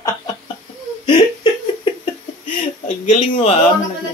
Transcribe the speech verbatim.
Ang galing mo ah.